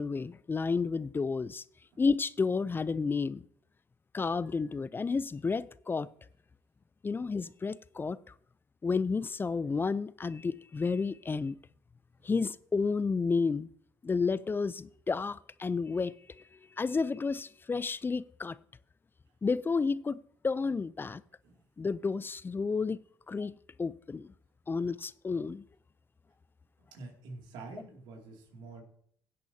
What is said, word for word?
hallway lined with doors. Each door had a name carved into it, and his breath caught. You know, his breath caught when he saw one at the very end. His own name, the letters dark and wet, as if it was freshly cut. Before he could turn back, the door slowly creaked open on its own. Uh, inside was a small